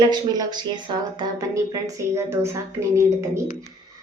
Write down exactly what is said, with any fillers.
ಲಕ್ಷ್ಮಿ ಲಕ್ಷ್ಮಿಗೆ ಸ್ವಾಗತ. ಬನ್ನಿ ಫ್ರೆಂಡ್ಸ್, ಈಗ ದೋಸೆ ಹಾಕಿ ನೆನೆ ಇಡ್ತೀನಿ.